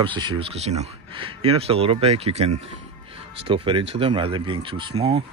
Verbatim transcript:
comes to shoes, because you know, even if it's a little big, you can still fit into them rather than being too small.